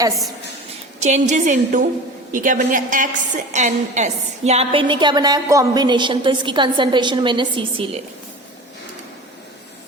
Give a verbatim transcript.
S changes into, ये क्या बन गया एक्स एन एस। यहाँ पे इन्हें क्या बनाया कॉम्बिनेशन, तो इसकी कंसंट्रेशन मैंने सी सी ले ली।